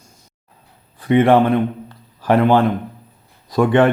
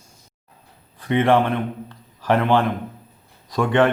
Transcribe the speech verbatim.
ശ്രീരാമനും ഹനുമാനും സ്വകാര്യ